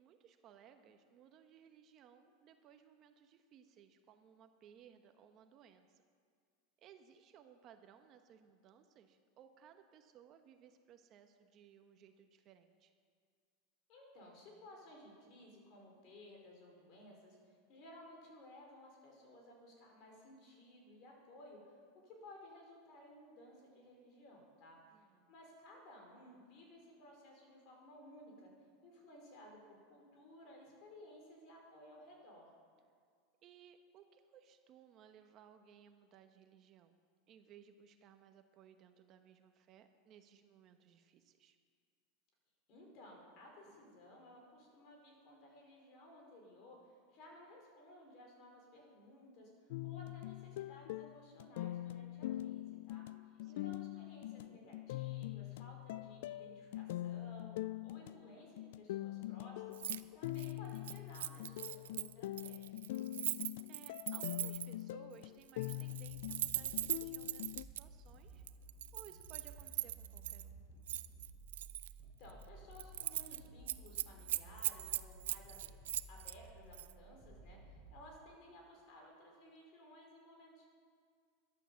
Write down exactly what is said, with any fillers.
Muitos colegas mudam de religião depois de momentos difíceis, como uma perda ou uma doença. Existe algum padrão nessas mudanças? Ou cada pessoa vive esse processo de um jeito diferente? Então, situações de crise, como perdas ou doenças, geralmente levam as pessoas a buscar mais sentido e apoio, o que pode resultar em mudança de religião, tá? Uhum. Mas cada um vive esse processo de forma única, influenciado por cultura, experiências e apoio ao redor. E o que costuma levar alguém a mudar de religião, em vez de buscar mais apoio dentro da mesma fé nesses momentos difíceis? Então, a decisão, ela costuma vir quando a religião anterior já não responde às novas perguntas ou até necessidades emocionais durante a crise, tá? Então, Certo. experiências negativas, falta de identificação ou influência de pessoas próximas também podem pesar na escolha por outra fé. É, algumas pessoas têm mais tendência a mudar de religião nessas situações, ou isso pode acontecer com qualquer um? Então, pessoas com menos vínculos familiares ou mais abe- abertas a mudanças, né? Elas tendem a buscar outras religiões em momentos